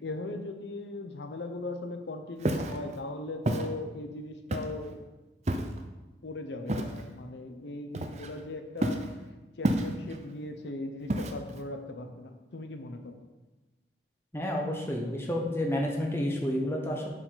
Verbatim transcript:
এভাবে যদি ঝামেলাগুলো আসলে কন্টিনিউ হয় তাহলে তো এই জিনিসটাও পড়ে যাবে। মানে এই ওরা যে একটা চ্যাম্পিয়নশিপ নিয়েছে এই জিনিসটা তারা ধরে রাখতে পারবে না। তুমি কি মনে করো? হ্যাঁ, অবশ্যই এসব যে ম্যানেজমেন্টের ইস্যু, এগুলো তো আসলে